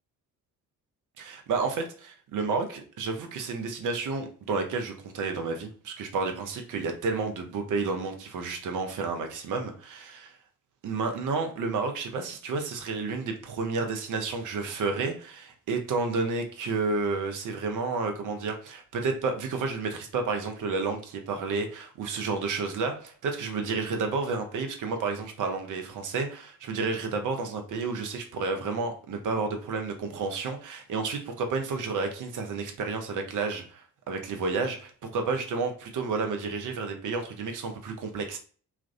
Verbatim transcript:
Bah, en fait, le Maroc, j'avoue que c'est une destination dans laquelle je compte aller dans ma vie, parce que je pars du principe qu'il y a tellement de beaux pays dans le monde qu'il faut justement en faire un maximum. Maintenant, le Maroc, je sais pas si tu vois, ce serait l'une des premières destinations que je ferais, étant donné que c'est vraiment, euh, comment dire, peut-être pas, vu qu'en fait je ne maîtrise pas par exemple la langue qui est parlée ou ce genre de choses-là, peut-être que je me dirigerais d'abord vers un pays, parce que moi par exemple je parle anglais et français, je me dirigerais d'abord dans un pays où je sais que je pourrais vraiment ne pas avoir de problème de compréhension, et ensuite pourquoi pas une fois que j'aurai acquis une certaine expérience avec l'âge, avec les voyages, pourquoi pas justement plutôt voilà, me diriger vers des pays entre guillemets qui sont un peu plus complexes.